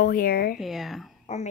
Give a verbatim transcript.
Here. Yeah. Or maybe